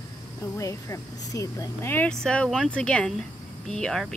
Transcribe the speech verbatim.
away from the seedling there. So once again, B R B.